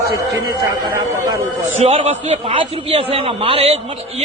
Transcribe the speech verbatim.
જેને ચાકરા પગાર ઉપર શ્યોર વસ્તુ એ પાંચ રૂપિયા છે એના મારે એ